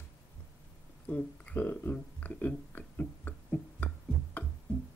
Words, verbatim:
Okay.